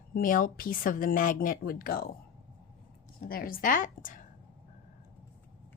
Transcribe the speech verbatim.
male piece of the magnet would go. So there's that.